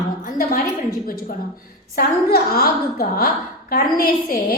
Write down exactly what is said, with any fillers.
அந்த மாதிரி ஃப்ரெண்ட்ஷிப் வச்சுக்கணும். சங்கு ஆகுக்கா கர்ணே से